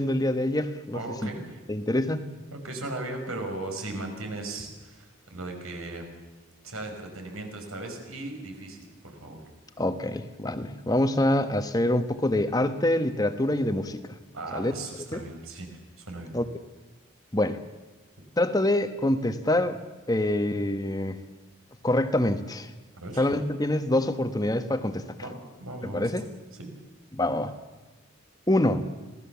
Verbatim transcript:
el día de ayer. No sé Ok, si te interesa. ok, suena bien, pero sí mantienes lo de que sea de entretenimiento esta vez y difícil, por favor. Ok, vale. Vamos a hacer un poco de arte, literatura y de música. Ah, ¿Sale? eso está bien, sí, suena bien. Ok. Bueno, trata de contestar eh, correctamente. A ver, Solamente tienes dos oportunidades para contestar. ¿Te vamos, parece? sí. Va, va, va. Uno.